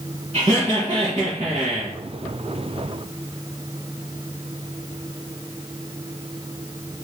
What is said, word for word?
(no speech)